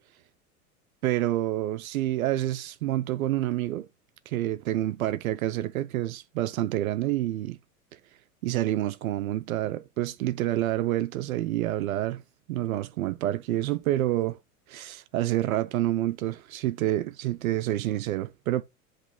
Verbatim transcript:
Pero sí, a veces monto con un amigo que tengo un parque acá cerca que es bastante grande y, y salimos como a montar, pues literal a dar vueltas ahí, a hablar, nos vamos como al parque y eso, pero hace rato no monto, si te, si te soy sincero. Pero